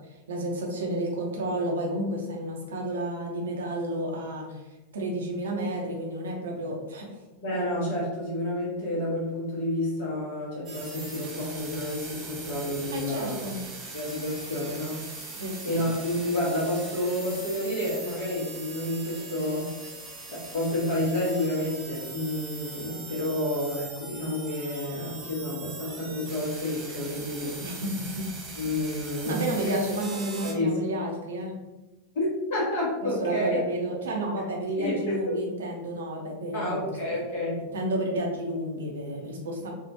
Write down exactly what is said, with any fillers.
La sensazione del controllo, poi comunque stai in una scatola di metallo a tredicimila metri, quindi non è proprio, cioè, Beh, no, certo, sicuramente da quel punto di vista, cioè, ti devo sentire un po' come se non avessi sfruttato eh della, certo. della situazione, no? Sì, Sì, no, sì. mm, guarda, posso, posso capire, magari non in questo, cioè, posso empatizzare sicuramente, mm, però ecco, diciamo che anche io sono abbastanza control freak, quindi A me non mi mm, piace manco che mostriamo gli capisco. altri, eh. Questo Ok, è una cosa che vedo, cioè no, vabbè, per i viaggi lunghi intendo, no, vabbè, per- ah, ok, ok. intendo per viaggi lunghi, per, per spostamenti.